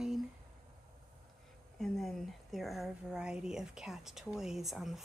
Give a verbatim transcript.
And then there are a variety of cat toys on the